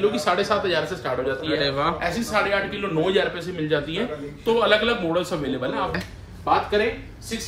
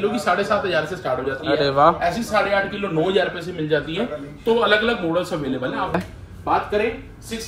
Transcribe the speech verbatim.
Kilo की साढ़े सात हजार से स्टार्ट हो जाती है, ऐसी साढ़े आठ किलो नौ हजार रुपए से मिल जाती है। तो अलग अलग मॉडल्स अवेलेबल है। आप बात करें सिक्स